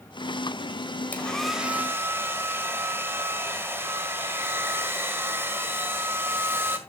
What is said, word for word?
(no speech)